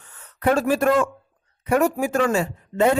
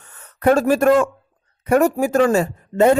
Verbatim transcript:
ખેડૂત મિત્રો ખેડૂત મિત્રોને ડાયરેક્ટ